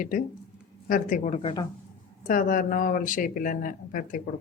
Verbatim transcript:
ഇട്ട് പരത്തി കൊടുക്കാം കേട്ടോ. സാധാരണ ഓവൽ ഷേപ്പിൽ തന്നെ പരത്തി കൊടുക്കാം.